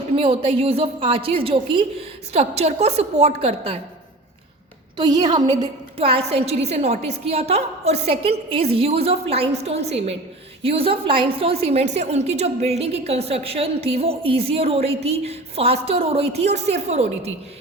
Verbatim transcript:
में होता है यूज़ ऑफ आर्चेस, जो कि स्ट्रक्चर को सपोर्ट करता है। तो ये हमने ट्वेल्थ सेंचुरी से नोटिस किया था। और second is use of limestone cement. Use of limestone cement से उनकी जो बिल्डिंग की कंस्ट्रक्शन थी वो ईजियर हो रही थी, फास्टर हो रही थी और सेफर हो रही थी।